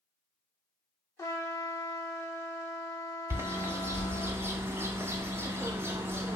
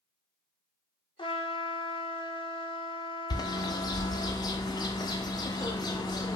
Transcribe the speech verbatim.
(no speech)